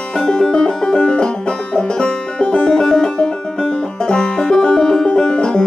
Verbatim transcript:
(no speech)